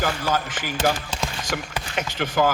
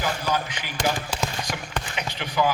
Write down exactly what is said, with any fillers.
Gun, light machine gun, some extra fire.